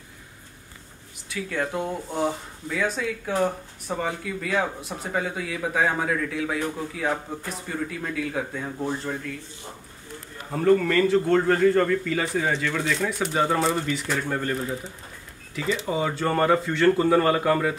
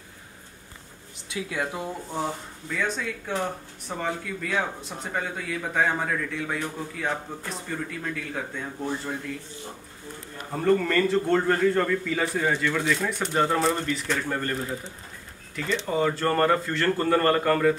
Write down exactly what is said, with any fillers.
ठीक है, तो भैया से एक सवाल की, भैया सबसे पहले तो ये बताएं हमारे रिटेल भाइयों को कि आप किस प्योरिटी में डील करते हैं गोल्ड ज्वेलरी? हम लोग मेन जो गोल्ड ज्वेलरी जो अभी पीला से जेवर देख रहे हैं सब ज़्यादातर हमारे पास बीस कैरेट में अवेलेबल रहता है, ठीक है। और जो हमारा फ्यूजन कुंदन वाला काम रहता है